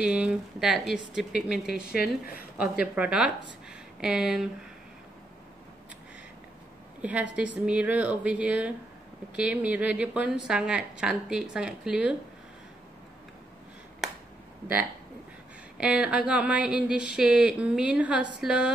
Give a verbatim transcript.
thing that is the pigmentation of the products. And it has this mirror over here. Okay, mirror dia pun sangat cantik, sangat clear. That, and I got mine in the shade Mint Hustler.